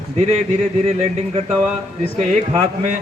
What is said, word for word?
धीरे धीरे धीरे लैंडिंग करता हुआ, जिसके एक हाथ में